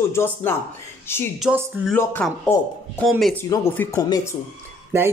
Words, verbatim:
just now she just lock am up. Comment, you don't go fit comment. So now